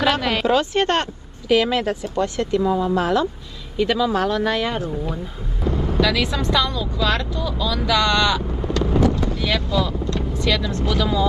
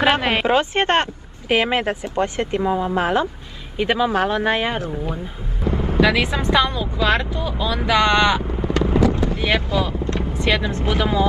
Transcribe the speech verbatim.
Nakon prosvjeda vrijeme je da se posjetimo ovom malom. Idemo malo na Jarun. Da nisam stalno u kvartu, onda lijepo sjednem s Budom